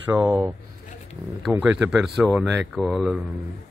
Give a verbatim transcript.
So, con queste persone, ecco.